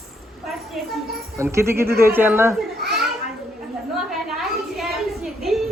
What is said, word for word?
आणि किती किती द्यायचे यांना?